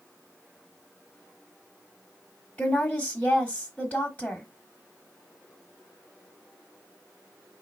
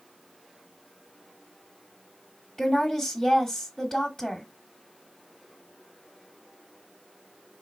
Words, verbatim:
Bernardus, yes, the doctor.